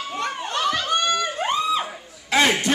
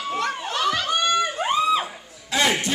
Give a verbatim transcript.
Hey,